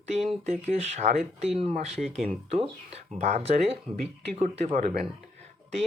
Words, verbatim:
তিন থেকে সাড়ে তিন মাসেই কিন্তু বাজারে বিক্রি করতে পারবেন। তিন